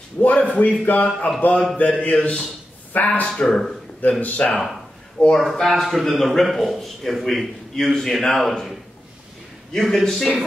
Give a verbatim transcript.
What if we've got a bug that is faster than sound, or faster than the ripples, if we use the analogy? You can see